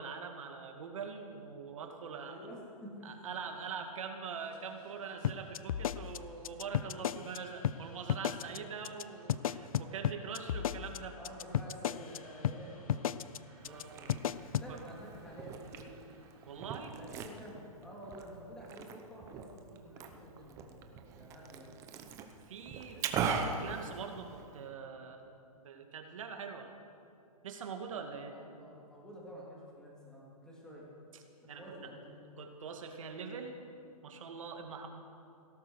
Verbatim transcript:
العالم على جوجل وادخل العب العب كام كام كوره انزلها في البوكيت وبارك الله فيما رزق والمزرعه السعيده وكاندي كراش والكلام ده. والله في ناس برضه كانت لعبه حلوه لسه موجوده ولا ايه؟ موجوده طبعا. كلاش رويال انا كنت كنت واصل فيها الليفل ما شاء الله ابن حق.